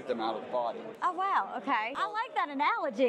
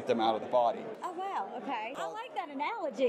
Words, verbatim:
them out of the body. Oh wow, okay. I like that analogy.